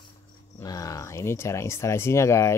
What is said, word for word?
Nah, ini cara instalasinya guys.